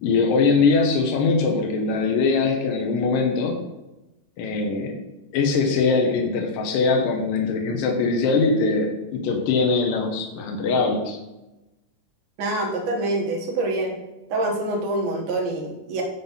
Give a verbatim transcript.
Y hoy en día se usa mucho porque la idea es que en algún momento eh, ese sea el que interfacea con la inteligencia artificial y te, y te obtiene los, los entregables. No, totalmente, súper bien. Está avanzando todo un montón y, y